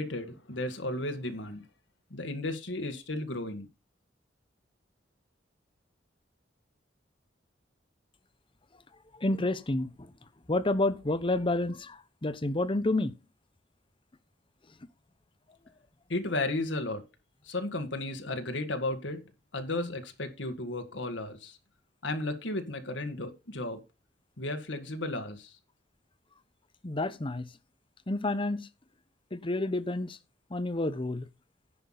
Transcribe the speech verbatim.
There's always demand. The industry is still growing. Interesting. What about work life balance? That's important to me. It varies a lot. Some companies are great about it, others expect you to work all hours. I'm lucky with my current do- job. We have flexible hours. That's nice. In finance, it really depends on your role.